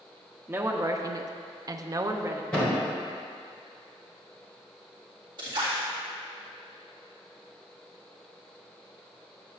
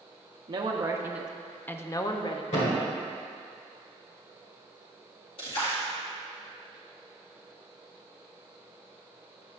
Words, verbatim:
No one wrote in it, and no one read it.